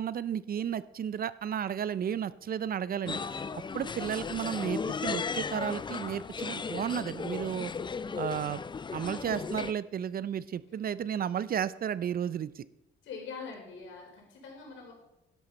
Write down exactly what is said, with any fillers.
ఉన్నదని నీకేం నచ్చిందిరా అని అడగాలండి. ఏం నచ్చలేదని అడగాలండి. అప్పుడు పిల్లలకి మనం నేర్పించి వచ్చే తరాలకి నేర్పించడం బాగున్నదండి. మీరు ఆహ్, అమలు చేస్తున్నారో లేదో తెలీదు గానీ మీరు చెప్పిందయితే నేను అమలు చేస్తానండి ఈ రోజు నుంచి. చెయ్యాలండి. ఆహ్, ఖచ్చితంగా మనం